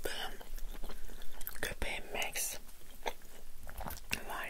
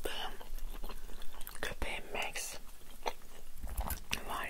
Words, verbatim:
köpeğim Max var.